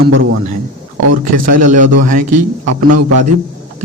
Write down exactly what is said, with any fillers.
number one है और खेसारी लाल यादव हैं कि अपना उपाधि